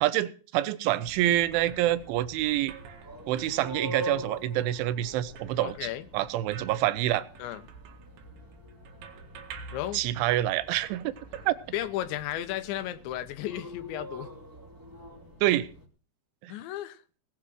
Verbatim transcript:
他就他就转去那个国际国际商业，应该叫什么 International Business， 我不懂、okay. 啊，中文怎么翻译了？嗯，然后奇葩又来了，不要跟我讲，还又再去那边读了，这个月又不要读。对，啊，